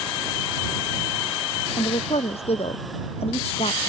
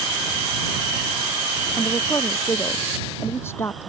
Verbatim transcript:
And the reporter giggled, and we stopped